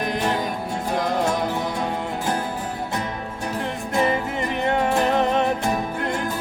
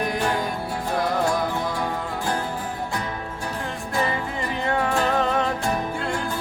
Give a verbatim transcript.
(no speech)